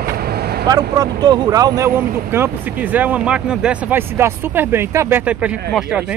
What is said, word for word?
Para o produtor rural, né, o homem do campo, se quiser uma máquina dessa vai se dar super bem. Tá aberto aí pra gente é, mostrar dentro.